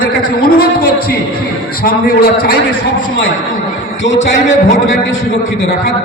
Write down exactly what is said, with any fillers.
কাছে অনুরোধ করছি, সামনে ওরা চাইবে সব সময়, কেউ চাইবে ভোট ব্যাংকে সুরক্ষিত রাখা।